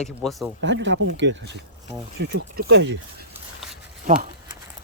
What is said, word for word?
이렇게 모았어. 한 줄 다 뽑을게 다시. 어. 쭉 쭉 쭉 가야지. 자.